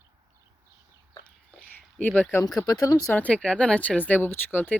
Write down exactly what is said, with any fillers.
İyi bakalım, kapatalım, sonra tekrardan açarız. Labubu çikolatayı